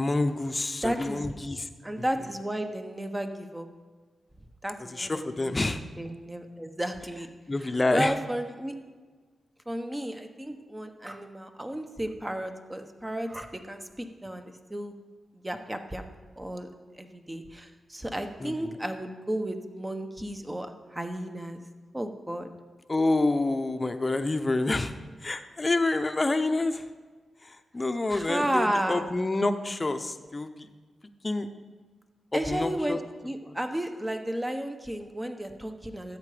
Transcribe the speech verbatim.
Mongoose, or That the is, monkeys. and that is why they never give up. That Because is it's sure for them. why they never exactly. No be Well, lie. for me, for me, I think one animal. I wouldn't say parrots because parrots they can speak now and they still yap yap yap all every day. So I think I would go with monkeys or hyenas. Oh God. Oh my god, I didn't even remember. I didn't even remember hyenas. Those ones, eh, they'll be Ha! obnoxious. They'll be freaking Especially when obnoxious. you have it like the Lion King when they're talking and